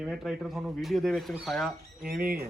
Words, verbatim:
ਜਿਵੇਂ ਟਰੈਕਟਰ ਤੁਹਾਨੂੰ ਵੀਡੀਓ ਦੇ ਵਿੱਚ ਵਿਖਾਇਆ ਐਵੇਂ ਹੀ ਹੈ।